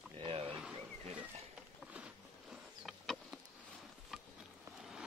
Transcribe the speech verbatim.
Yeah, there you go. Get it.